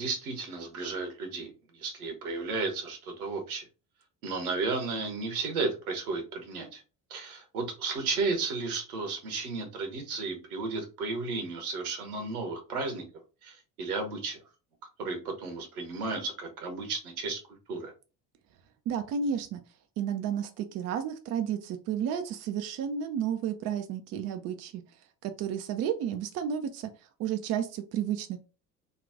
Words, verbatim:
действительно сближают людей, если появляется что-то общее. Но, наверное, не всегда это происходит при принятии. Вот случается ли, что смещение традиций приводит к появлению совершенно новых праздников или обычаев, которые потом воспринимаются как обычная часть культуры? Да, конечно. Иногда на стыке разных традиций появляются совершенно новые праздники или обычаи, которые со временем становятся уже частью привычной